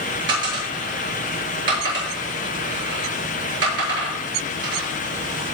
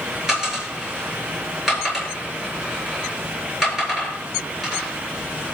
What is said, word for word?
(no speech)